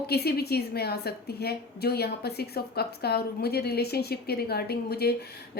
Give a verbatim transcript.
किसी भी चीज़ में आ सकती है। जो यहाँ पर सिक्स ऑफ कप्स का, और मुझे रिलेशनशिप के रिगार्डिंग मुझे